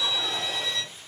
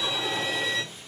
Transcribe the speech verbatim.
(no speech)